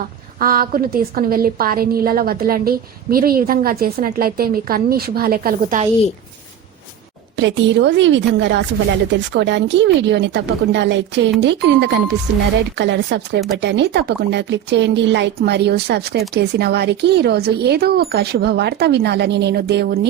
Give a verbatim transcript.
ఆ ఆకును తీసుకుని వెళ్ళి పారే నీళ్ళలో వదలండి. మీరు ఈ విధంగా చేసినట్లయితే మీకు అన్ని శుభాలే కలుగుతాయి. ప్రతిరోజు ఈ విధంగా రాశి ఫలాలు తెలుసుకోవడానికి వీడియోని తప్పకుండా లైక్ చేయండి. క్రింద కనిపిస్తున్న రెడ్ కలర్ సబ్స్క్రైబ్ బటన్ ని తప్పకుండా క్లిక్ చేయండి. లైక్ మరియు సబ్స్క్రైబ్ చేసిన వారికి ఈ రోజు ఏదో ఒక శుభవార్త వినాలని నేను దేవుణ్ణి